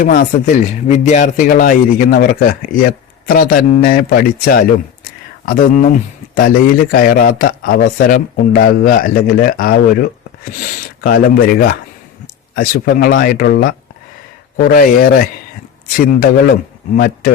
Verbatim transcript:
മാസത്തിൽ വിദ്യാർത്ഥികളായിരിക്കുന്നവർക്ക് എത്ര തന്നെ പഠിച്ചാലും അതൊന്നും തലയിൽ കയറാത്ത അവസരം ഉണ്ടാകുക, അല്ലെങ്കിൽ ആ ഒരു കാലം വരിക അശുഭങ്ങളായിട്ടുള്ള കുറേയേറെ ചിന്തകളും മറ്റ്